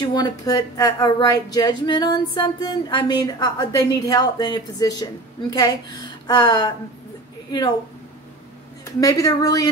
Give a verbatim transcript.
you want to put a, a right judgment on something, I mean, uh, they need help, they need a physician, okay? Uh, you know, maybe they're really